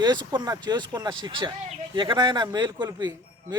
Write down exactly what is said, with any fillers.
చేసుకున్న చేసుకున్న శిక్ష ఇకనైనా మేలుకొల్పి